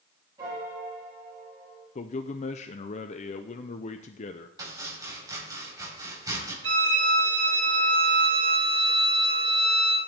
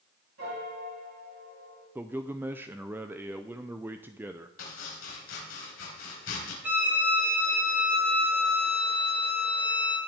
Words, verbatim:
So Gilgamesh and Arad Ea went on their way together.